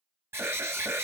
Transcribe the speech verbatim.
(no speech)